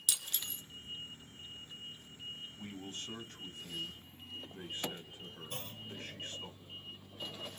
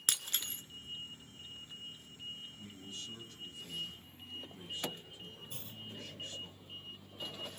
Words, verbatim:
"We will search with you," they said to her as she sold.